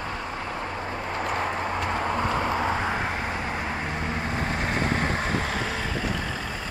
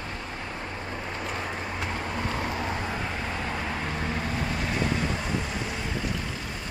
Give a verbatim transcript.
(no speech)